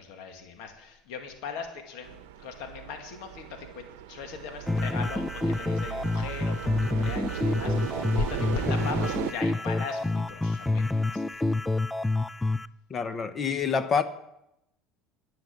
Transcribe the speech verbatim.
dólares y demás. Yo mis palas te, suelen costarme máximo ciento cincuenta, suele ser de más un regalo porque tenéis de mujer o por cumpleaños y demás, ciento cincuenta pavos, ya hay palas muy pros. Claro, claro. ¿Y la par?